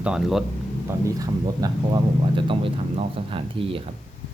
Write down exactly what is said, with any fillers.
ตอนรถตอนที่ทำรถนะเพราะว่าผมอาจจะต้องไปทำนอกสถานที่ครับ